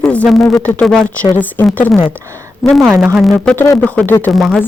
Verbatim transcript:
замовити товар через інтернет. Немає нагальної потреби ходити в магазин